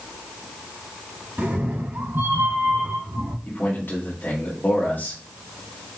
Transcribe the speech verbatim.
He pointed to the thing before us.